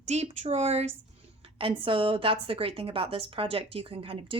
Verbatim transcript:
deep drawers. And so that's the great thing about this project. You can kind of do